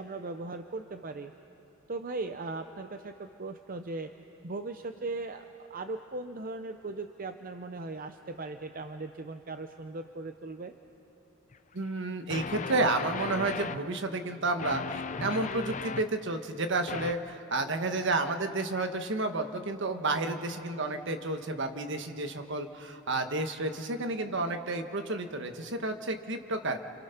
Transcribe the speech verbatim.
আমরা ব্যবহার করতে পারি। তো ভাই আ আপনার কাছে একটা প্রশ্ন যে ভবিষ্যতে আরো কোন ধরনের প্রযুক্তি আপনার মনে হয় আসতে পারে যেটা আমাদের জীবনকে আরো সুন্দর করে তুলবে? উম এই ক্ষেত্রে আমার মনে হয় যে ভবিষ্যতে কিন্তু আমরা এমন প্রযুক্তি পেতে চলছি যেটা আসলে আ দেখা যায় যে আমাদের দেশে হয়তো সীমাবদ্ধ কিন্তু বাহিরের দেশে কিন্তু অনেকটাই চলছে বা বিদেশি যে সকল আ দেশ রয়েছে সেখানে কিন্তু অনেকটাই প্রচলিত রয়েছে। সেটা হচ্ছে ক্রিপ্টোকারেন্সি।